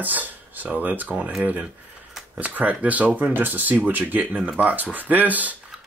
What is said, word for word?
So let's go on ahead and let's crack this open just to see what you're getting in the box with this.